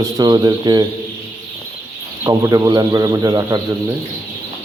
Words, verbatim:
ওদেরকে কমফোর্টেবল এনভায়রনমেন্টে রাখার জন্যে